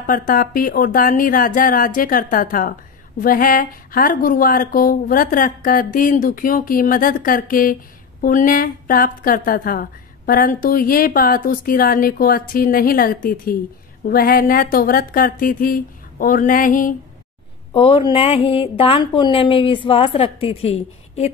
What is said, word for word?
प्रतापी और दानी राजा राज्य करता था। वह हर गुरुवार को व्रत रखकर दीन दुखियों की मदद करके पुण्य प्राप्त करता था, परंतु ये बात उसकी रानी को अच्छी नहीं लगती थी। वह न तो व्रत करती थी और न ही और न ही दान पुण्य में विश्वास रखती थी।